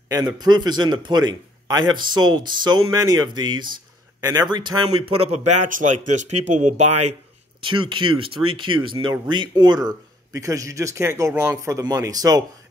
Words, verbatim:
And the proof is in the pudding. I have sold so many of these, and every time we put up a batch like this, people will buy two Qs, three Qs, and they'll reorder because you just can't go wrong for the money. So